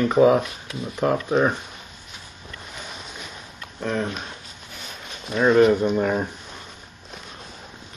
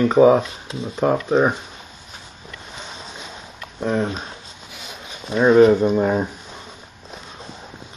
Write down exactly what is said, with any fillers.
cloth on the top there, and there it is in there.